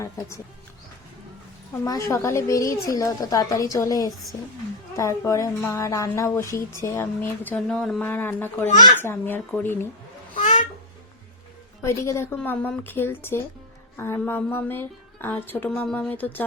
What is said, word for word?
আমার কাছে মা সকালে বেরিয়েছিল তো তাড়াতাড়ি চলে এসছে। তারপরে মা রান্না বসিয়েছে, আমি এর জন্য মা রান্না করে নিচ্ছে, আমি আর করিনি। ওইদিকে দেখো মাম্মাম খেলছে, আর মাম্মামের আর ছোট মাম্মামে তো